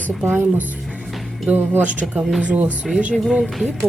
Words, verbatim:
Всипаємо до горщика внизу свіжий ґрунт і